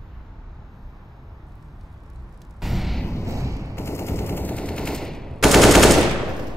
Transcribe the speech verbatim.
(no speech)